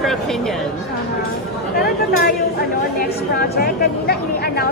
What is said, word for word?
Opinion. Uh-huh. Pero ito tayong ano, next project. Kanina ini-announce